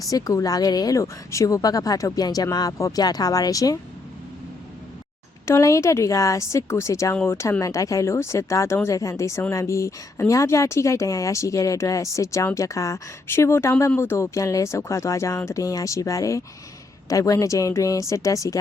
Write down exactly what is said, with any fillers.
စစ်ကူလာခဲ့တယ်လို့ရွှေဘိုပကဖထုတ်ပြန်ချက်မှာဖော်ပြထားပါတယ်ရှင်တော်လှန်ရေးတပ်တွေကစစ်ကူစစ်ကြောင်းကိုထပ်မံတိုက်ခိုက်လို့စစ်သားသုံးဆယ်ခန့်သေဆုံးနိုင်ပြီးအများပြားထိခိုက်ဒဏ်ရာရရှိခဲ့တဲ့အတွက်စစ်ကြောင်းပြက်ခါရွှေဘိုတောင်ဘက်မှုသို့ပြန်လဲဆုတ်ခွာသွားကြောင်းသတင်းရရှိပါတယ်။တိုက်ပွဲနှစ်ကြိမ်အတွင်းစစ်တပ်စီက